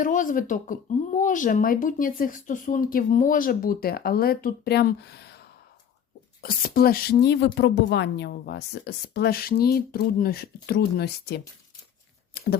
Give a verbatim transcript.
розвиток може, майбутнє цих стосунків може бути, але тут прям сплошні випробування у вас, сплошні трудно... трудності.